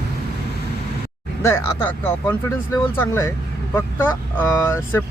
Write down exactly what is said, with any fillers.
नाही, आता confidence level चांगलं आहे, फक्त सेफ्टी